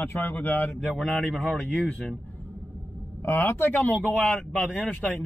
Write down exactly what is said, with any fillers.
trailer that, that we're not even hardly using. Uh, I think I'm gonna go out by the interstate and